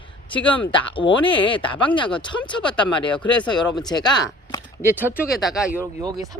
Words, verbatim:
지금 나 원에 나방약은 처음 쳐봤단 말이에요. 그래서 여러분 제가 이제 저쪽에다가 요, 여기